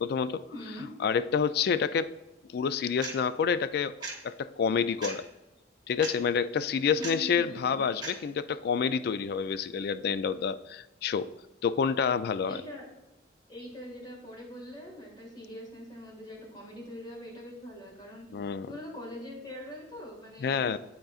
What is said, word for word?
প্রথমত। আরেকটা হচ্ছে এটাকে পুরো সিরিয়াস না করে এটাকে একটা কমেডি করা, ঠিক আছে? মানে একটা সিরিয়াসনেসের ভাব আসবে কিন্তু একটা কমেডি তৈরি হবে basically at the end of the show. তো কোনটা ভালো হয়? এইটা যেটা পরে বললে একটা সিরিয়াসনেসের মধ্যে যে একটা কমেডি তৈরি হবে, এটা বেশ ভালো হয়, কারণ কলেজের ফেয়ারওয়েল তো মানে হ্যাঁ